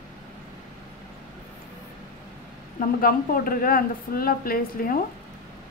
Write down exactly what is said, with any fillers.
நம்ம கம் போட்டிருக்கிற அந்த ஃபுல்லாக பிளேஸ்லேயும்